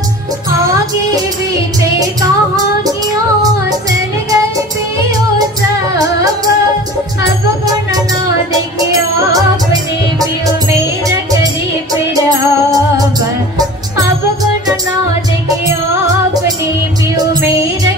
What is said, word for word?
आगे बीते कहानियाँ चल गए पियो सब, अब गणना देखे आपने पियो मेरा करीब रहा, अब गणना देखे आपने पियो मेरा